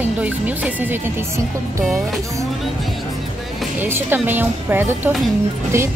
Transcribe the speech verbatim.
Tem dois mil seiscentos e oitenta e cinco dólares. Este também é um Predator